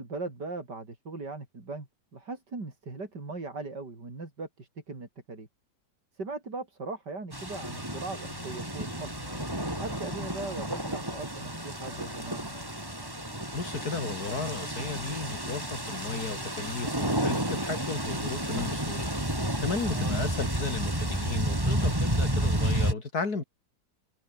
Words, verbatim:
البلد بقى بعد شغلي يعني في البنك لاحظت إن استهلاك المية عالي قوي والناس بقى بتشتكي من التكاليف. سمعت بقى بصراحة يعني كده عن الزراعة الرأسية فوق السطح. أبدأ بيها بقى وأزرع في أرض مفتوحة زي زمان؟ بص كده، هو الزراعة الرئيسية دي بتوفر في المية وتكاليف وبتخليك تتحكم في الظروف كمان بسهولة. كمان بتبقى أسهل كده للمبتدئين وبتقدر تبدأ كده صغير وتتعلم